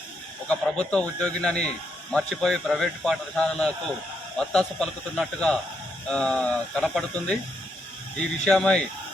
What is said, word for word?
ఒక ప్రభుత్వ ఉద్యోగినని మర్చిపోయి ప్రైవేటు పాఠశాలలకు వత్తాసు పలుకుతున్నట్టుగా కనపడుతుంది. ఈ విషయమై